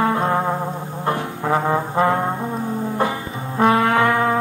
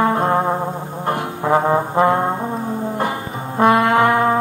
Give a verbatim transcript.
(no speech)